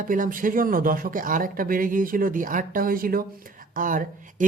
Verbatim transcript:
পেলাম, সেজন্য দশকে আর একটা বেড়ে গিয়েছিল, দিয়ে আটটা হয়েছিল। আর